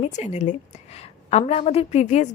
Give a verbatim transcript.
চ্যানেলে আমরা আমাদের প্রিভিয়াস